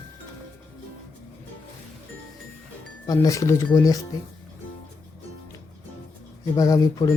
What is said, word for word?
पन्नास किलोची गोणी असते. हे बघा मी फोडून